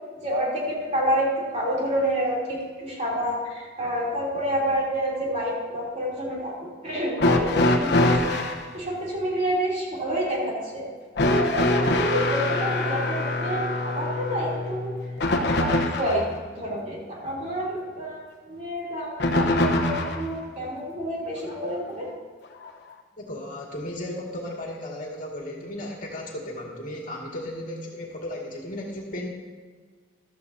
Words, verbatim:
যে অর্ধেকের কালার একটু কালো ধরনের, অর্ধেক একটু সাদা, তারপরে আবার যে লাইট ব্লক করার জন্য সবকিছু মিলিয়ে বেশ ভালোই দেখাচ্ছে। দেখো তুমি যেরকম তোমার বাড়ির কালারের কথা বললে, তুমি না একটা কাজ করতে পারো। তুমি আমি তো যেহেতু দেখছো তুমি ফটো লাগিয়েছি, তুমি না কিছু পেন